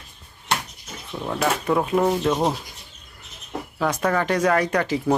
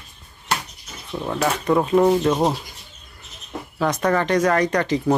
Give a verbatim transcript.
doctor হলেও দেখো রাস্তাঘাটে যে আইতা ঠিক মতো